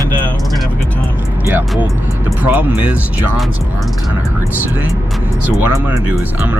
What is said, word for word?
and uh, we're gonna have a good time. Yeah, well, the problem is John's arm kind of hurts today. So what I'm gonna do is I'm gonna